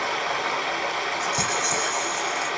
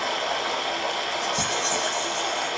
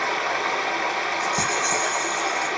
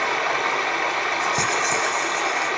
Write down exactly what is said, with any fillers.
(no speech)